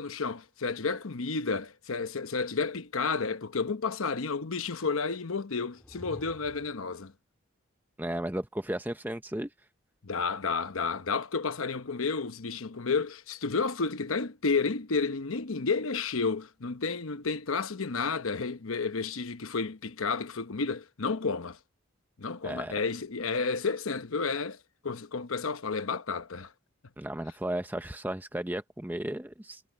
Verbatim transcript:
no chão. Se ela tiver comida, se, se, se ela tiver picada, é porque algum passarinho, algum bichinho foi lá e mordeu. Se mordeu, não é venenosa. É, mas dá pra confiar cem por cento nisso aí? Dá, dá, dá, dá porque o passarinho comeu, os bichinhos comeram. Se tu vê uma fruta que tá inteira, inteira, ninguém, ninguém mexeu, não tem, não tem traço de nada, re- ve- vestígio que foi picada, que foi comida, não coma. Não coma. É, É, isso- é cem por cento, viu? É, como, como o pessoal fala, é batata. não, mas na floresta eu acho que só arriscaria comer